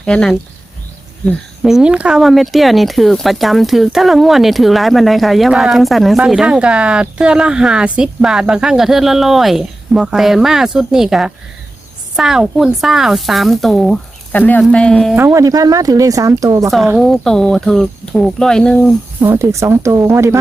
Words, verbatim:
แค่นั้นได้ยินข่าวว่าแม่เตี้ยนี่ถือประจำถือแต่ละงวดนี่ถือหลายปานใดค่ะอย่าว่าจังซั่นจังซี่เด้อบางครั้งก็เทื่อละห้าสิบบาทบางครั้งก็เทื่อละร้อยบ่ค่ะแต่มาสุดนี่ก็เศร้าคูณเศร้าสามตัวกันแล้วแต่เอางวดที่ผ่านมาถือเลขสามตัวบ่ค่ะสองตัวถูกถูกร้อยนึงอ๋อถูกสองตัวงวดที่